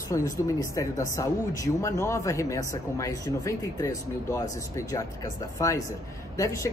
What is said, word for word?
do Ministério da Saúde, uma nova remessa com mais de noventa e três mil doses pediátricas da Pfizer deve chegar